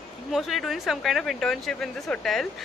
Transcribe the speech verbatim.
mostly doing some kind of internship in this hotel.